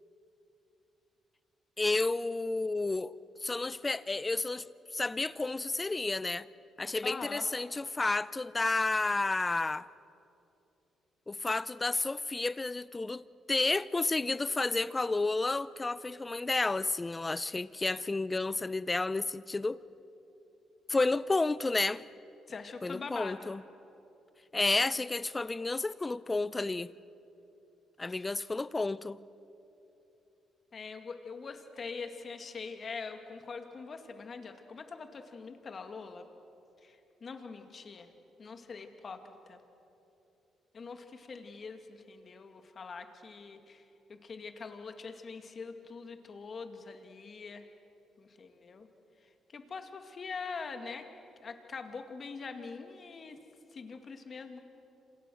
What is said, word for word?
Eu só não, espe- eu só não sabia como isso seria, né? Achei bem Aham. interessante o fato da o fato da Sofia, apesar de tudo, ter conseguido fazer com a Lola o que ela fez com a mãe dela, assim. Eu achei que a vingança ali dela nesse sentido foi no ponto, né? Você achou que Foi foi no babado? ponto. É, achei que tipo a vingança ficou no ponto ali. A vingança ficou no ponto. É, eu, go- eu gostei, assim, achei. É, eu concordo com você, mas não adianta. Como eu tava torcendo muito pela Lola, não vou mentir, não serei hipócrita. Eu não fiquei feliz, entendeu? Vou falar que eu queria que a Lola tivesse vencido tudo e todos ali, entendeu? Que pô, a Sofia, né, acabou com o Benjamin e seguiu por isso mesmo.